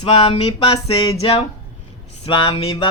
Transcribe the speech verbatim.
સ્વામી પાસે જાઉં, સ્વામી